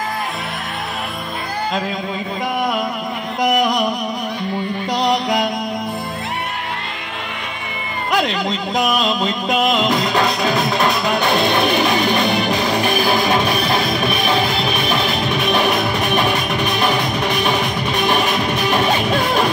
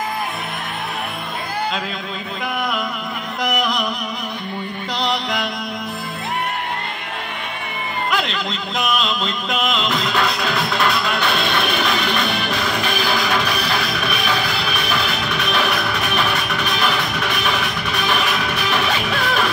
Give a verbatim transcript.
अरे मुइता मुइता गा अरे मुइता मुइता